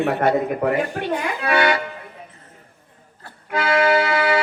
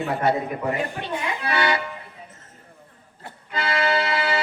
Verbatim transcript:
காதலிக்க போறேன். எப்படிங்க?